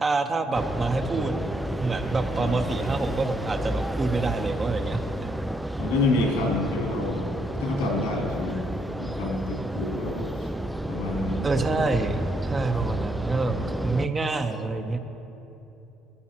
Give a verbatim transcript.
ถ้าถ้าแบบมาให้พูดเหมือนแบบตอนม สี่ ห้า หก ก็แบบอาจจะแบบพูดไม่ได้เลยเพราะอะไรเงี้ยไม่ได้มีคำที่เขาจำได้เออใช่ใช่ประมาณนั้นก็ง่ายๆอะไรเงี้ย